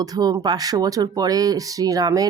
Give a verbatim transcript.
প্রথম পাঁচশো বছর পরে শ্রীরামের